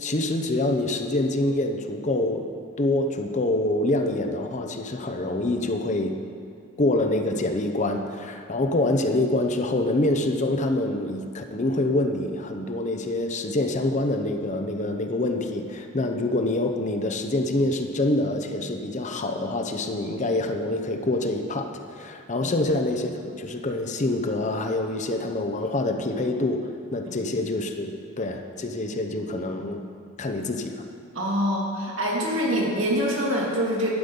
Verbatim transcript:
其实只要你实践经验足够多、足够亮眼的话，其实很容易就会过了那个简历关。然后过完简历关之后呢，面试中他们肯定会问你很多那些实践相关的那个那个那个问题。那如果你有你的实践经验是真的，而且是比较好的话，其实你应该也很容易可以过这一 part。然后剩下的那些就是个人性格啊，还有一些他们文化的匹配度，那这些就是对这这些就可能看你自己了。哦，哎，就是你研究生的，就是这